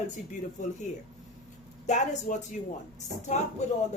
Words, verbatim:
beautiful hair. That is what you want. Stop with all the